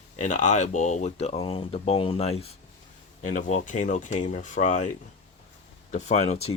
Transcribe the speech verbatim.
in the eyeball with the um the bone knife, and the volcano came and fried the final T